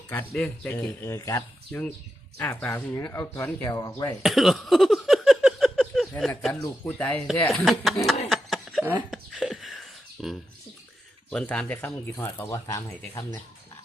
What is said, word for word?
กัดเด้อใจกี่เออกัดยังอ้าปากยังเอาถอนแก้วออกไว้แค่นั้นกัดลูกกูใจแท้วันถามจะค้ำกินหอยเขาว่าถามให้จะค้ำเนี่ย